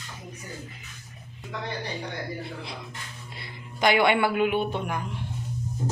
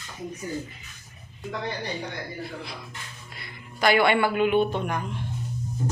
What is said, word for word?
Tayo ay magluluto ng